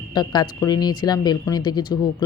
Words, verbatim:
একটা কাজ করে নিয়েছিলাম, বেলকনিতে কিছু হুক